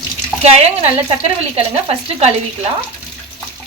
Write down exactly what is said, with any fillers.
கிழங்கு நல்ல சக்கரவள்ளி கிழங்க ஃபர்ஸ்ட் கழுவிக்கலாம்.